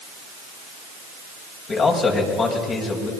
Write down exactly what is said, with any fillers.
We also had quantities of